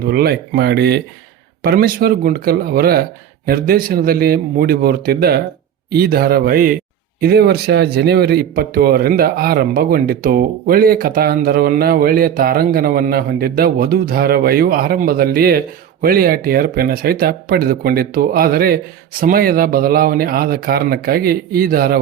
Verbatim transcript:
Like ಮಾಡಿ. ಪರಮೇಶ್ವರ್ ಗುಂಡ್ಕಲ್ ಅವರ ನಿರ್ದೇಶನದಲ್ಲಿ ಮೂಡಿ ಬರುತ್ತಿದ್ದ ಈ ಧಾರಾವಾಹಿ ಇದೇ ವರ್ಷ ಜನವರಿ ಇಪ್ಪತ್ತೇಳರಿಂದ ಆರಂಭಗೊಂಡಿತು. ಒಳ್ಳೆಯ ಕಥಾಹಂದರವನ್ನು ಒಳ್ಳೆಯ ತಾರಾಂಗಣವನ್ನು ಹೊಂದಿದ್ದ ವಧು ಧಾರಾವಾಹಿಯು ಆರಂಭದಲ್ಲಿಯೇ ಒಳ್ಳೆಯ ಟಿ ಆರ್ ಪಿಯನ್ನು ಸಹಿತ ಪಡೆದುಕೊಂಡಿತ್ತು. ಆದರೆ ಸಮಯದ ಬದಲಾವಣೆ ಆದ ಕಾರಣಕ್ಕಾಗಿ ಈ ಧಾರಾವಾಹಿ